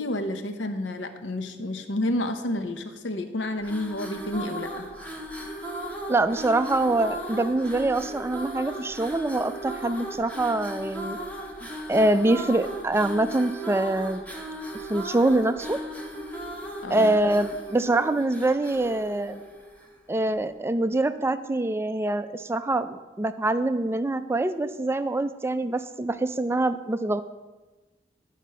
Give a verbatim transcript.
والّا شايفة إن لأ، مش مش مهم أصلًا الشخص اللي يكون أعلى منّي هو بيفيدني أو لأ؟ لأ بصراحة هو ده بالنسبة لي أصلًا أهم حاجة في الشغل، هو أكتر حد بصراحة يعني آآ بيفرق عامةً في في الشغل نفسه. آه. آآ بصراحة بالنسبة لي آآ المديرة بتاعتي هي الصراحة باتعلّم منها كويس، بس زي ما قُلت يعني بس باحس إنها بتضغط